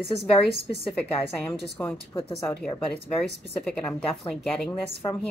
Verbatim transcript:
This is very specific, guys. I am just going to put this out here, but it's very specific, and I'm definitely getting this from here.